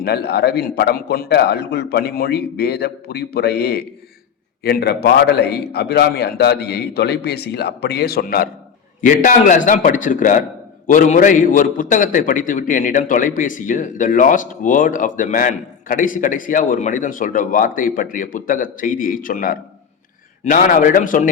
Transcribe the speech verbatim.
நல் அரவின் படம் கொண்ட அல்குல் பனிமொழி வேத புரிபுரையே என்ற பாடலை அபிராமி அந்தாதியை தொலைபேசியில் அப்படியே சொன்னார். எட்டாம் கிளாஸ் தான் படிச்சிருக்கிறார். ஒரு முறை ஒரு புத்தகத்தை படித்துவிட்டு என்னிடம் தொலைபேசியில் the last word of the man, கடைசி கடைசியா ஒரு மனிதன் சொல்ற வார்த்தையை பற்றிய புத்தக செய்தியை சொன்னார். நான் அவரிடம் சொன்னேன்,